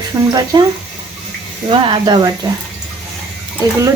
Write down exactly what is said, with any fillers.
রসুন বাটা এবং আদা বাটা এগুলো